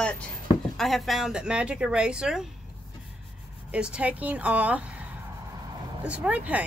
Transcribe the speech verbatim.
But I have found that Magic Eraser is taking off the spray paint.